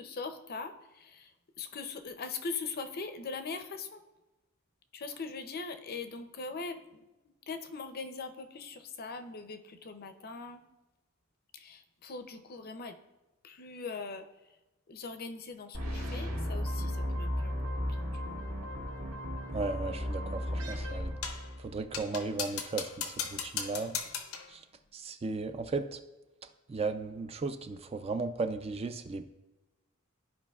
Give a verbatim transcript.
sorte à ce que, à ce que ce soit fait de la meilleure façon. Tu vois ce que je veux dire? Et donc, euh, ouais, peut-être m'organiser un peu plus sur ça, me lever plus tôt le matin, pour du coup vraiment être plus euh, organisée dans ce que je fais. Ça aussi, ça pourrait me faire beaucoup bien, tu vois. Ouais, ouais, je suis d'accord, franchement, ça faudrait qu'on arrive en effet à se mettre cette routine-là. C'est, en fait, il y a une chose qu'il ne faut vraiment pas négliger, c'est les